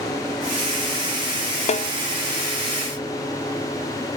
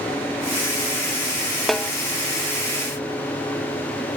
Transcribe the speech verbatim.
(no speech)